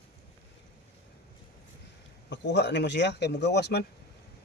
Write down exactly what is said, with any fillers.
Makuha nimo siya kay mugawas man.